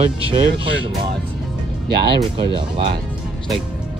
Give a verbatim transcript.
Church. I recorded a lot. Yeah, I recorded a lot. It's like